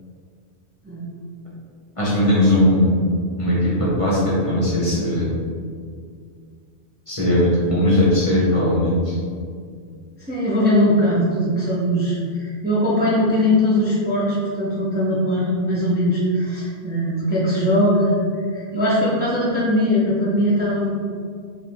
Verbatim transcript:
Nós não temos um uma equipa de basquete, eu não sei se seria muito comum, mas deve ser, provavelmente. Sim, vou vendo um bocado tudo o que somos. Eu acompanho um bocadinho todos os esportes, portanto vou estando a par mais ou menos eh, do que é que se joga. Eu acho que foi por causa da pandemia, na pandemia estava